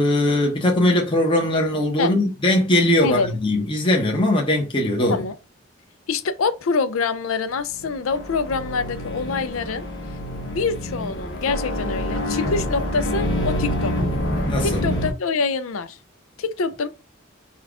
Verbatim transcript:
e, bir takım öyle programların Heh, olduğunu denk geliyor evet, bana diyeyim. İzlemiyorum ama denk geliyor doğru. tamam. İşte o programların aslında o programlardaki olayların birçoğunun gerçekten öyle çıkış noktası o TikTok. Nasıl? TikTok'taki o yayınlar. TikTok'ta